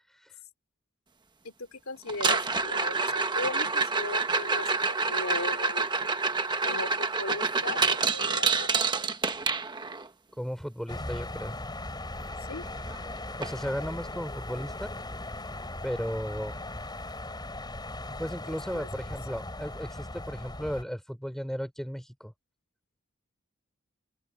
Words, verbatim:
¿Y tú qué consideras? Yo me considero como, como futbolista, yo creo. ¿Sí? O sea, se gana más como futbolista, pero pues incluso, ve, por ejemplo, e- existe, por ejemplo, el, el fútbol llanero aquí en México.